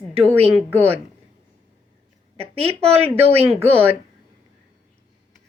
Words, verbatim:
doing good. The people doing good